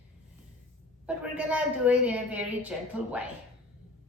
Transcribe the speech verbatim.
But we're gonna do it in a very gentle way.